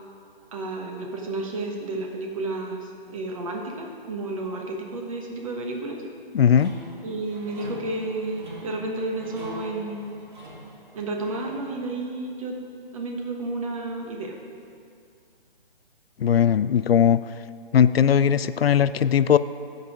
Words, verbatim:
a los personajes de las películas eh, románticas, como los arquetipos de ese tipo de películas, Ujú. y me dijo que de repente él pensó en, en retomarlo y de ahí yo también tuve como una idea. Bueno, y como no entiendo qué quieres decir con el arquetipo